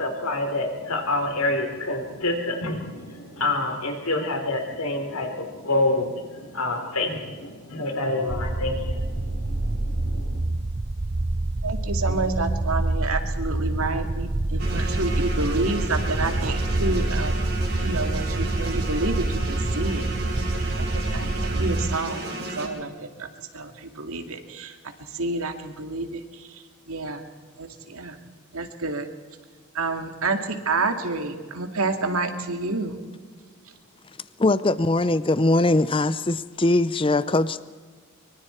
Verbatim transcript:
apply that to all areas consistently um, and still have that same type of bold uh, faith. So that is mine. Thank you. Thank you so much, Doctor Lama. You're absolutely right. If you truly believe something, I think too, um, you know, once you really believe it, you can see it. I can hear a song, a song like that, Doctor Stella, I believe it. I can see it, I can believe it. Yeah, that's, yeah, that's good. Um, Auntie Audrey, I'm gonna pass the mic to you. Well, good morning, good morning, uh, Sis Deidre, Coach